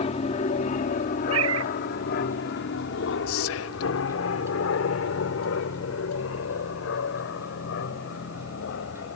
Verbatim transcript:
Send.